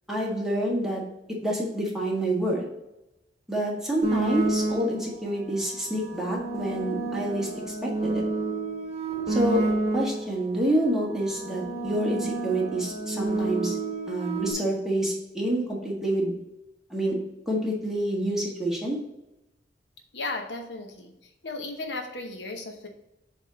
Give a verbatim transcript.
I've learned that it doesn't define my worth. But sometimes old insecurities sneak back when I least expected it. So, question: do you notice that your insecurities sometimes uh, resurface in completely with, I mean, completely new situation? Yeah, definitely. You know, even after years of